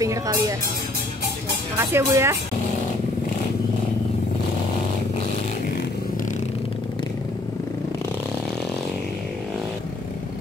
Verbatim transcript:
pinggir kali ya. Makasih ya Bu ya.